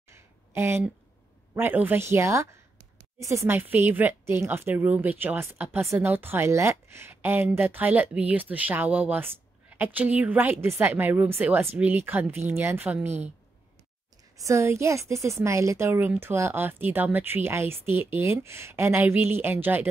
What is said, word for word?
And right over here, this is my favorite thing of the room, which was a personal toilet. And the toilet we used to shower was actually right beside my room, so it was really convenient for me. So yes, this is my little room tour of the dormitory I stayed in, and I really enjoyed the